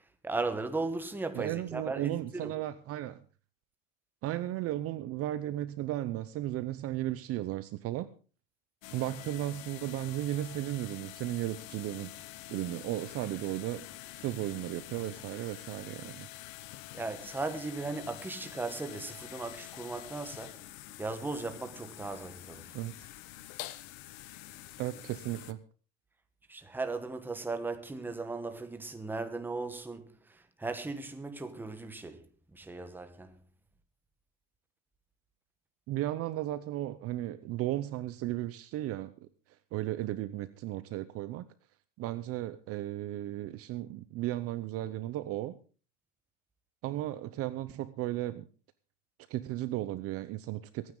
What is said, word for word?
Ya araları doldursun yapay En zeka. azından Ben onun sana editlerim. ver, aynen. Aynen öyle. Onun verdiği metni beğenmezsen üzerine sen yeni bir şey yazarsın falan. Baktığında aslında bence yine senin ürünün, senin yaratıcılığının ürünü. O sadece orada söz oyunları yapıyor vesaire vesaire yani. Yani sadece bir hani akış çıkarsa bile sıfırdan akış kurmaktansa yazboz yapmak çok daha zor tabii. Evet, evet kesinlikle. İşte her adımı tasarla, kim ne zaman lafa girsin, nerede ne olsun. Her şeyi düşünmek çok yorucu bir şey. Bir şey yazarken. Bir yandan da zaten o hani doğum sancısı gibi bir şey ya, öyle edebi bir metin ortaya koymak. Bence eee, işin bir yandan güzel yanı da o. Ama öte yandan çok böyle tüketici de olabiliyor. Yani insanı tüketip